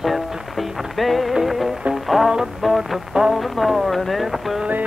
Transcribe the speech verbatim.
Chesterfield Bay, all aboard the Baltimore, and if we'll